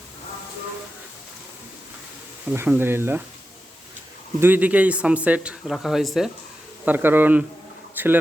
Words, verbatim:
আলহামদুলিল্লাহ, দুই দিকেই সানসেট রাখা হয়েছে, তার কারণ ছেলে